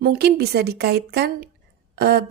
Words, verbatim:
mungkin bisa dikaitkan uh,